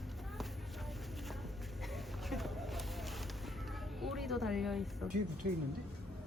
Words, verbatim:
꼬리도 달려있어. 뒤에 붙어있는데?